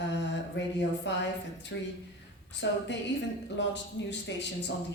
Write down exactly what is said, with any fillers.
uh, Radio five and three. So they even launched new stations on the